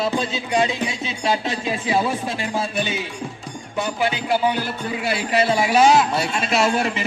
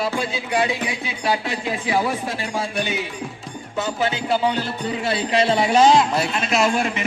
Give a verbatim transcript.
बापाची गाडी घ्यायची टाटाची अशी अवस्था निर्माण झाली. बापाने कमावलेला चुरगा ऐकायला लागला आणि गावावर